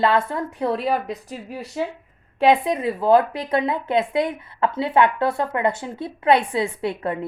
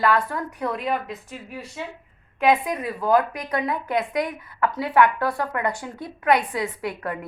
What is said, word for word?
last one theory of distribution, कैसे reward पे करना है, कैसे अपने फैक्टर्स ऑफ प्रोडक्शन की प्राइसेस पे करनी